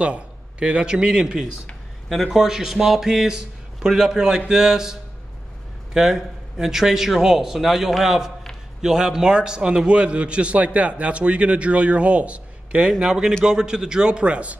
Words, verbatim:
So, okay, that's your medium piece. And of course your small piece, put it up here like this, okay, and trace your hole. So now you'll have you'll have marks on the wood that look just like that. That's where you're going to drill your holes. Okay, now we're going to go over to the drill press.